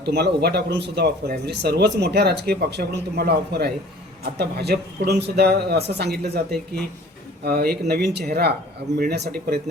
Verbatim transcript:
तुम्हाला उभाटाकडून सुद्धा ऑफर आहे, म्हणजे सर्वच मोठ्या राजकीय पक्षाकडून तुम्हाला ऑफर आहे. आता भाजपकडून सुद्धा असं सांगितलं जाते की एक नवीन चेहरा मिळण्यासाठी प्रयत्न